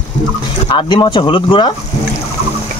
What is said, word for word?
আর দিব হচ্ছে হলুদ গুঁড়া,